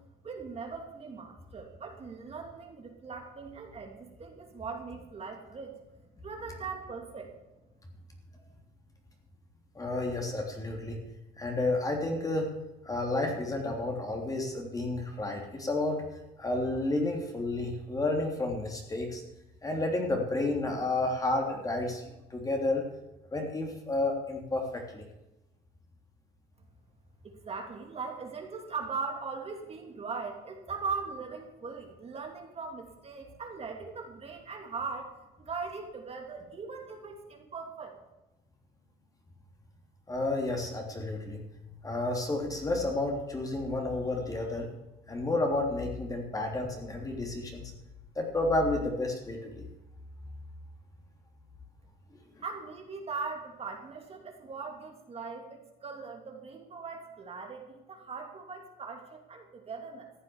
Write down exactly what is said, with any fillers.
We never fully master, but learning, reflecting, and adjusting is what makes life rich rather than perfect. Uh, yes, absolutely. And uh, I think uh, uh, life isn't about always being right. It's about uh, living fully, learning from mistakes, and letting the brain uh, hard guides you together when if uh, imperfectly. Exactly. Life isn't just about always being right, it's about living fully, learning from mistakes, and letting the brain and heart guide you together, even if it's imperfect. Uh, yes, absolutely. Uh, so it's less about choosing one over the other and more about making them patterns in every decisions. That probably the best way to live. And maybe that partnership is what gives life its color. The brain provides clarity, the heart provides passion and togetherness.